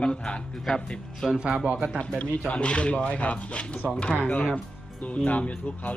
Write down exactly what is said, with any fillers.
มาตรฐานคือครับส่วนฝาบ่อก็ตัดแบบนี้เจาะรูเรียบร้อยครับสองข้างนะครับดูตาม ยูทูบ เขา